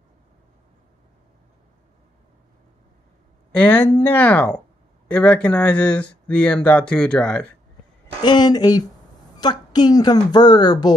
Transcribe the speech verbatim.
And now it recognizes the M dot two drive in a fucking converter board.